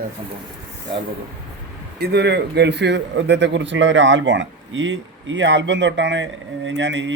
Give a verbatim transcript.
ഇതൊരു ഗൾഫ് യുദ്ധത്തെക്കുറിച്ചുള്ള ഒരു ആൽബമാണ്. ഈ ഈ ആൽബം തൊട്ടാണ് ഞാൻ ഈ